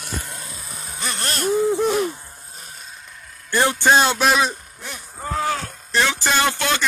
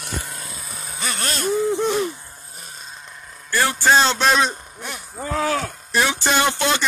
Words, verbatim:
M-Town, baby. M-Town fucking